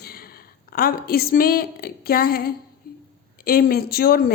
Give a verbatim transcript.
अब इसमें क्या है, ए मैच्योर